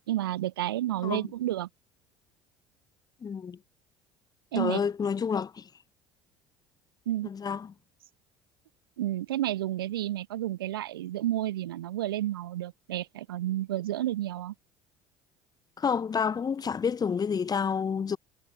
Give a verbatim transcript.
nhưng mà được cái nó Ờ. lên cũng được. Ừm. Em Trời mày ơi, nói chung là ừ. làm sao? Ừ. Thế mày dùng cái gì? Mày có dùng cái loại dưỡng môi gì mà nó vừa lên màu được đẹp lại còn vừa dưỡng được nhiều không? Không, tao cũng chả biết dùng cái gì, tao dùng